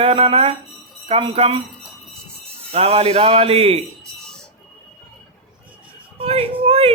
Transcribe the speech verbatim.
నానా come come రావాలి రావాలి.